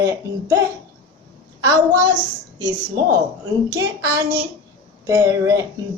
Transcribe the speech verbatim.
mpe. Ours is small. Nke anyị pere mpe.